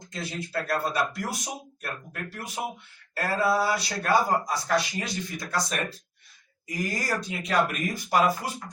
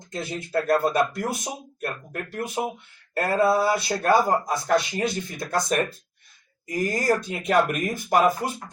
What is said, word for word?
que a gente pegava da Pilson, que era com P. Pilson, era, chegava as caixinhas de fita cassete, e eu tinha que abrir os parafusos,